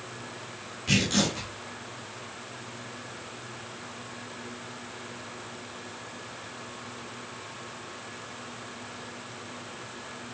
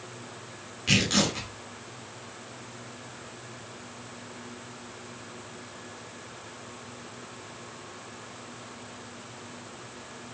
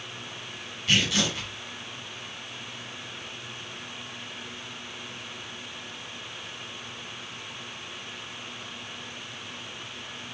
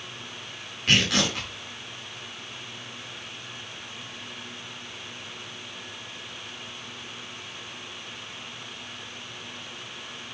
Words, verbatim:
(no speech)